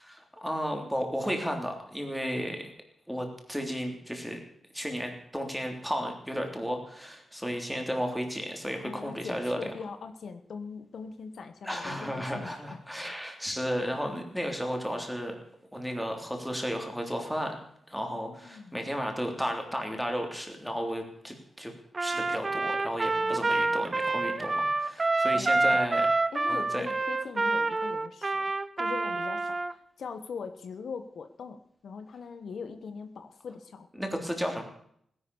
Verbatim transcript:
嗯，我我会看的，因为我最近就是去年冬天胖有点儿多，所以现在在往回减，所以会控制一下哦，减热量。瘦膘哦，减冬冬天攒下来的那个脂肪。是，然后那那个时候主要是我那个合租的舍友很会做饭，然后每天晚上都有大肉大鱼大肉吃，然后我就就吃的比较多，然后也不怎么运动，也没空运动嘛，所以现在哎，那我嗯在可以推荐你有一个零食，它热量比较少，叫做菊若果冻，然后它呢也有一点点饱腹的效果。那个字叫什么？